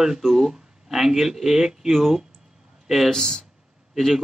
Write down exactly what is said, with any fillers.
to angle A Q S is equal